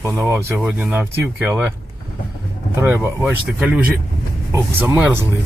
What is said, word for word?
Планував сьогодні на автівки, але треба, бачите, калюжі ох, замерзли.